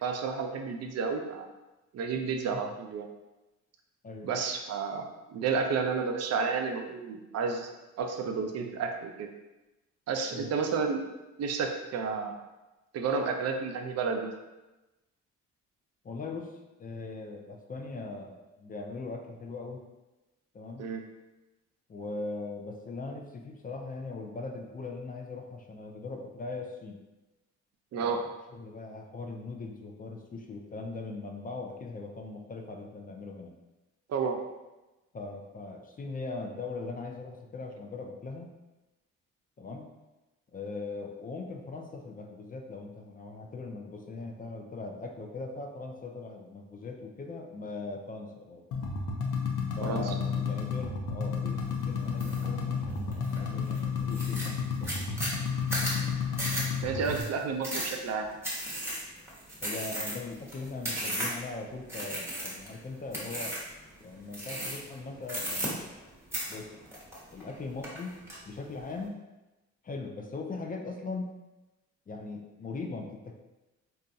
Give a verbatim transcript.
فصراحة بحب البيتزا أوي، فنجيب بيتزا على طول يعني. ايوه. بس ف دي الأكلة اللي أنا بمشي عليها يعني لما أكون عايز أكسر الروتين في الأكل وكده. بس أنت مم. مثلا نفسك آه، تجرب أكلات من أنهي بلد مثلا؟ والله بص، آه، اسبانيا بيعملوا اكل حلو قوي. تمام. مم. وبس اللي انا نفسي فيه بصراحه يعني، او البلد الاولى اللي انا عايز اروح عشان اجرب اكلها هي الصين. اه. الشغل بقى حوار النودلز وحوار السوشي والكلام ده من منبعه اكيد هيبقى طعمه مختلف عن اللي احنا بنعمله هنا. طبعا. ف- فالصين هي الدوله اللي انا عايز اروح اسافرها عشان اجرب اكلها. تمام. أه وممكن فرنسا في المخبوزات، لو انت هنعتبر المخبوزات يعني تبع تبع الاكل وكده، ففرنسا تبع المخبوزات وكده، ما فرنسا اه. ف فرنسا. يعني دول اه دول الحاجتين اللي انا نفسي اروحهم عشان عايز اروح عشان ادوق فيهم اكل بصراحه. فأنت إيه رأيك في الأكل المصري بشكل عام؟ هو ده من الاكل اللي احنا متربيين عليه على طول. ف يعني عارف انت اللي هو، يعني ما ينفعش تفهم مثلا يعني. بص، الاكل المصري بشكل عام حلو، بس هو في حاجات اصلا يعني مريبه ما بتتاكل.